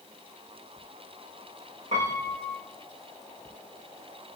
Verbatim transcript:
(no speech)